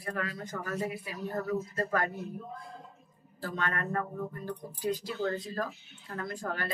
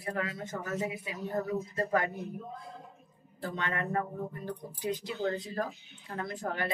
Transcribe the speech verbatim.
কারণ আমরা সকাল থেকে তেমনি ভাবে উঠতে পারিনি। তো মা রান্নাগুলো কিন্তু খুব টেস্টি করেছিল, কারণ আমি সকালে